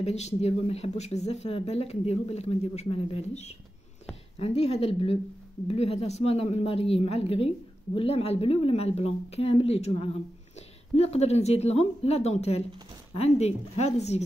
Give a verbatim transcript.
باليش نديروه، ما نحبوش بزاف، بالك نديروه بالك ما نديروش، ما على باليش. عندي هذا البلو، بلو هذا سواء الماريي مع الكري ولا مع البلو ولا مع البلون، كامل اللي يجوا معاهم. نقدر نزيد لهم لا دونتيل. عندي هذا الزيك